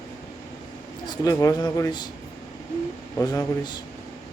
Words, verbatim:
স্কুলে পড়াশোনা করিস? পড়াশোনা করিস?